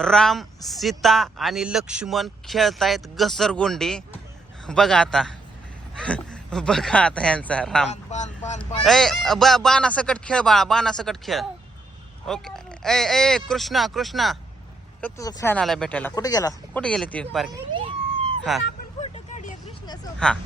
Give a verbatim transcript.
राम, सीता आणि लक्ष्मण खेळतायत घसरगुंडी. बघा आता बघा आता यांचा राम. ए बाणासकट खेळ बाळा, बाणासकट खेळ. ओके. ए ए कृष्णा कृष्णा तुझा फॅन आला भेटायला. कुठे गेला, कुठे गेले ती पार्क? हा हा